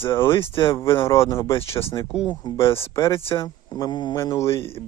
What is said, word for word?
Листя виноградного без часнику, без перця минулий,